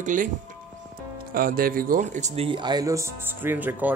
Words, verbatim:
quickly. Uh, there we go. It's the I L O S screen recorder.